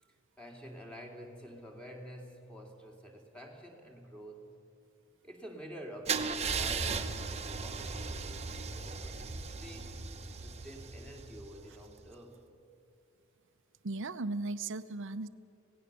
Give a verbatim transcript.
Passion aligned with self awareness fosters satisfaction and growth. It's a mirror of the human heart, performance motivates authenticity, sustains energy over the long term. Yeah, I mean, like self awareness